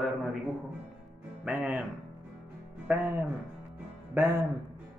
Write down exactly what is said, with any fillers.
cuaderno de dibujo. Bam, bam, bam.